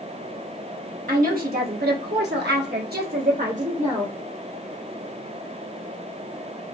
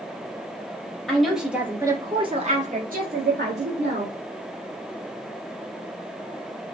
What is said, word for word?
I know she doesn't, but of course I'll ask her just as if I didn't know.